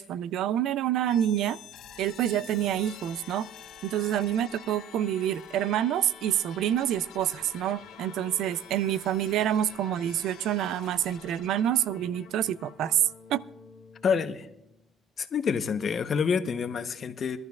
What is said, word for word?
cuando yo aún era una niña, él pues ya tenía hijos, ¿no? Entonces a mí me tocó convivir hermanos y sobrinos y esposas, ¿no? Entonces en mi familia éramos como dieciocho nada más entre hermanos, sobrinitos y papás. Órale. Es muy interesante. Ojalá hubiera tenido más gente